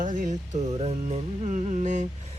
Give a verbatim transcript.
അതിൽ തുറന്നെന്നെ